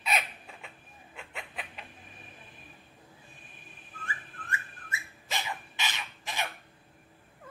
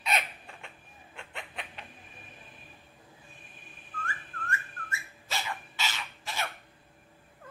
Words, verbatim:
(no speech)